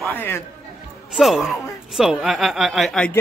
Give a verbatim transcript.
My hand. So, so I I I I get.